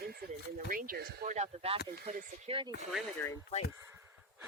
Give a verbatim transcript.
incident and the Rangers poured out the back and put a security perimeter in place.